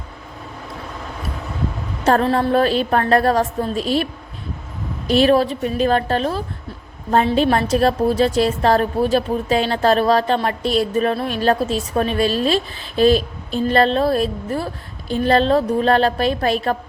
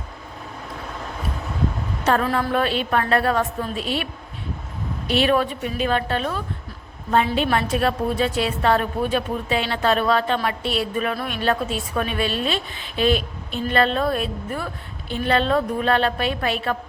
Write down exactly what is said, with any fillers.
తరుణంలో ఈ పండగ వస్తుంది. ఈ ఈరోజు పిండి వంటలు వండి మంచిగా పూజ చేస్తారు. పూజ పూర్తయిన తరువాత మట్టి ఎద్దులను ఇళ్లకు తీసుకొని వెళ్ళి ఇళ్లలో ఎద్దు ఇళ్లలో దూలాలపై పైకప్పు